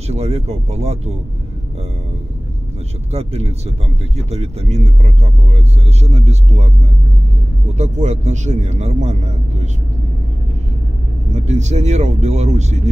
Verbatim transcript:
Человека в палату, значит, капельницы, там какие-то витамины прокапываются, совершенно бесплатно. Вот такое отношение нормальное, то есть на пенсионеров в Беларуси